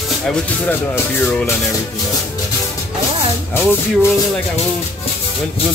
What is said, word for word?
I wish you could have done a B-roll and everything. I was. I will be rolling like I will when. when